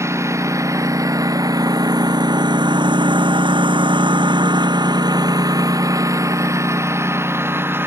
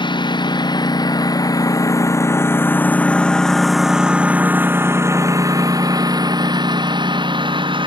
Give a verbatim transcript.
(no speech)